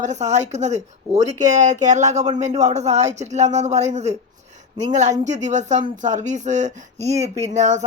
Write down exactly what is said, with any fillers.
അവരെ സഹായിക്കുന്നത്. ഒരു കേരള ഗവൺമെൻറ്റും അവിടെ സഹായിച്ചിട്ടില്ല എന്നാണ് പറയുന്നത്. നിങ്ങൾ അഞ്ച് ദിവസം സർവീസ് ഈ പിന്നെ